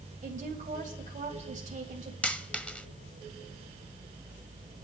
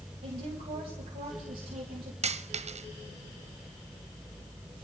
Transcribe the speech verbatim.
In due course the corpse was taken to